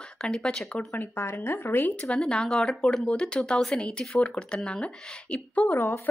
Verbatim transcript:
கண்டிப்பாக check out பண்ணி பாருங்கள். ரேட் வந்து நாங்கள் ஆர்டர் போடும்போது டூ தௌசண்ட் எயிட்டி ஃபோர் கொடுத்துருந்தாங்க. இப்போது ஒரு ஆஃபர்